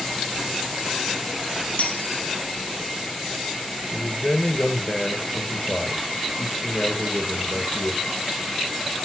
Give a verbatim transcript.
He is then a young man of twenty-five, teaching as a living by theatre.